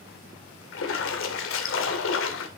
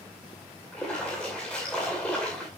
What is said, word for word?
(no speech)